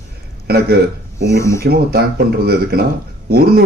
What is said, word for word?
எனக்கு உங்களுக்கு முக்கியமாக தேங்க் பண்றது எதுக்குன்னா ஒரு